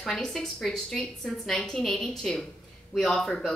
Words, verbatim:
twenty-six Bridge Street since nineteen eighty-two. We offer both